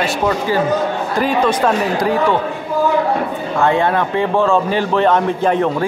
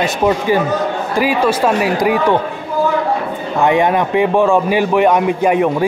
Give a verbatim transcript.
Sport game. three two standing, three two. Ayan ang favor of Nilboy Amit Yayong.